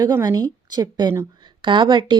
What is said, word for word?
జరగమని చెప్పాను. కాబట్టి